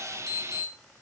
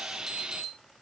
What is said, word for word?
(no speech)